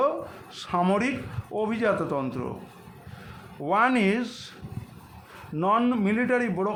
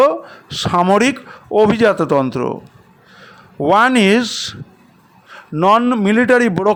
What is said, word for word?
সামরিক অভিজাততন্ত্র। One is non military